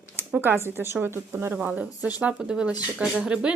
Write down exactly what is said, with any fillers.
Показуйте, що ви тут понаривали. Зайшла, подивилася, ще, каже, гриби